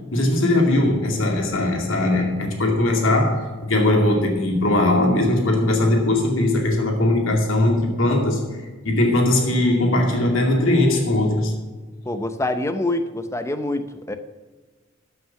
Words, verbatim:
Não sei se você já viu essa, essa, essa área. A gente pode conversar, porque agora eu vou ter que ir para uma aula mesmo, a gente pode conversar depois sobre isso, a questão da comunicação entre plantas, e tem plantas que compartilham até nutrientes com outras. Pô, gostaria muito, gostaria muito. É.